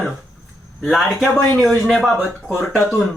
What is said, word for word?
लाडक्या बहीण योजनेबाबत कोर्टातून